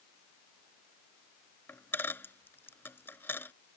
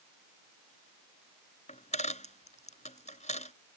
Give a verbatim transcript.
(no speech)